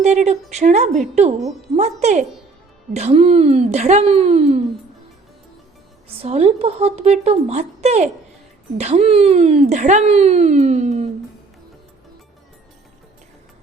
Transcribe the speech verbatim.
ಒಂದೆರಡು ಕ್ಷಣ ಬಿಟ್ಟು ಮತ್ತೆ ಢಮ್ ಧಡಮ್, ಸ್ವಲ್ಪ ಹೊತ್ತು ಬಿಟ್ಟು ಮತ್ತೆ ಢಮ್ ಧಡಮ್.